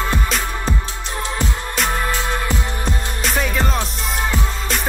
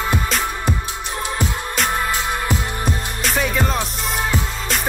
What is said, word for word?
Take a loss.